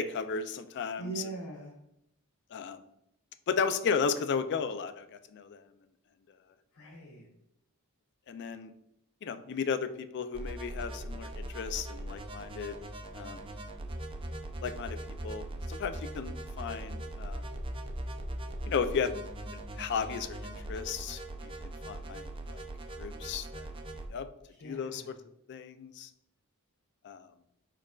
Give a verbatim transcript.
covers sometimes. And, Yeah. um, but that was, you know, that was because I would go a lot. I got to know them, and and uh, Right. and then you know you meet other people who maybe have similar interests and like-minded um, like-minded people. Sometimes you can find, um, you know, if you have you know, hobbies or interests, you can find like groups that meet up to do those Yeah. sorts of things. Um,